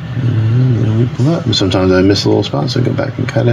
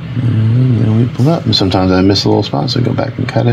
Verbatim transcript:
And then we pull up, and sometimes I miss a little spot, so go back and cut it.